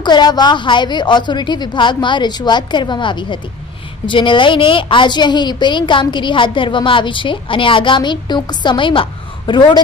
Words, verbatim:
કરાવવા highway authority વિભાગમાં રજૂઆત કરવામાં આવી હતી, જેને લઈને આજે અહીં રિપેરિંગ કામગીરી હાથ ધરવામાં આવી છે અને આગામી ટૂંક સમયમાં રોડ